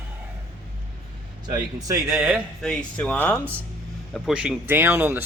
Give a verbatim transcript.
So you can see there, these two arms are pushing down on the